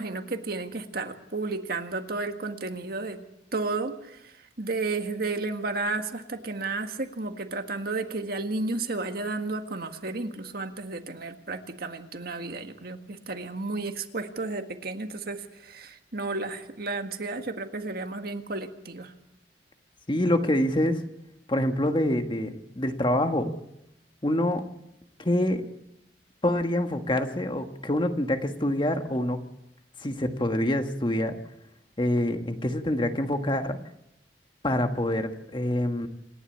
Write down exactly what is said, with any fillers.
imagino que tiene que estar publicando todo el contenido de todo, desde el embarazo hasta que nace, como que tratando de que ya el niño se vaya dando a conocer, incluso antes de tener prácticamente una vida. Yo creo que estaría muy expuesto desde pequeño, entonces no, la, la ansiedad yo creo que sería más bien colectiva. Sí, lo que dices, por ejemplo, de, de- del trabajo, uno qué podría enfocarse o qué uno tendría que estudiar o uno si se podría estudiar, eh, en qué se tendría que enfocar para poder em,